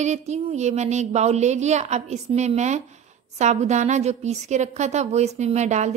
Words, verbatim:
लेती हूँ। ये मैंने एक बाउल ले लिया। अब इसमें मैं साबूदाना जो पीस के रखा था वो इसमें मैं डाल